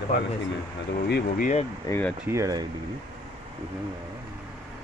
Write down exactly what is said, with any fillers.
तो वो भी वो भी है एक अच्छी है डिग्री।